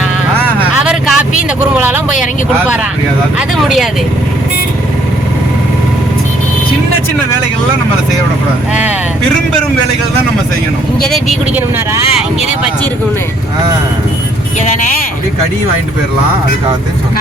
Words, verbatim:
அவர் copy இந்த குறும்புலாம் போய் இறங்கி கொடுப்பாராம். அது முடியாது. சின்ன சின்ன வேலைகள்லாம் நம்ம செய்ய விடக்கூடாது. பெரும் பெரும் வேலைகள் தான் நம்ம செய்யணும். இங்கதே டீ குடிக்கணும்னாரா, இங்கதே பச்சி இருக்கும்னு இங்கதானே அப்படியே கடியும் வாங்கிட்டு போயிடலாம். அதுக்காகத்தான் சொன்னேன்.